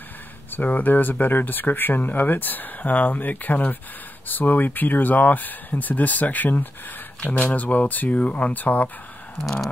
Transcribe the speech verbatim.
So there's a better description of it. Um, it kind of slowly peters off into this section, and then as well too on top uh,